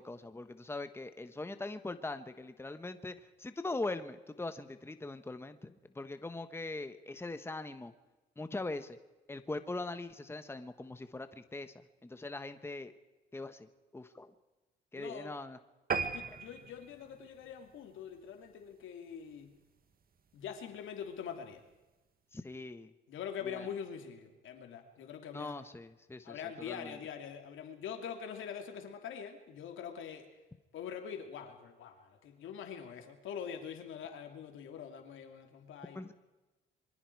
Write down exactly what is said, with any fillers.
cosa, porque tú sabes que el sueño es tan importante que literalmente, si tú no duermes, tú te vas a sentir triste eventualmente, porque como que ese desánimo, muchas veces el cuerpo lo analiza ese desánimo como si fuera tristeza. Entonces la gente, ¿qué va a hacer? Uf, ¿qué de- No, no, no. yo, yo, yo entiendo que tú llegarías a un punto literalmente en el que ya simplemente tú te matarías. Sí, Yo creo que habría ya. muchos suicidios, en verdad. Yo creo que habría, No, sí, sí, sí, sí, habría diario, totalmente. diario. Habría, yo creo que no sería de esos que se matarían. Yo creo que, pues repito, wow, wow, que yo me imagino eso. Todos los días tú diciendo al amigo tuyo, bro, dame una trompa ahí.